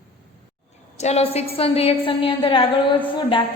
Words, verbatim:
ચલો six one રિએક્શનની અંદર આગળ વધશું. દાખલા